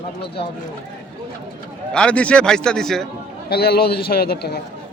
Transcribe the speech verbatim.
আর দিছে ভাইস্তা দিছে ছয় হাজার টাকা।